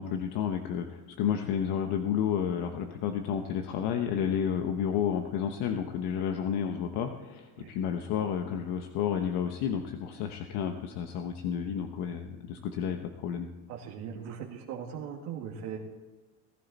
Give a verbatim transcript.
emploi du temps avec, heu parce que moi je fais les horaires de boulot, heu, alors la plupart du temps en télétravail. Elle, elle est, heu, au bureau en présentiel, donc heu, déjà la journée on se voit pas. Et puis bah, le soir, heu, quand je vais au sport, elle y va aussi, donc c'est pour ça chacun a un peu sa sa routine de vie, donc ouais, de ce côté-là, il y a pas de problème. Ah, c'est génial. Vous faites du sport ensemble en même temps ou elle fait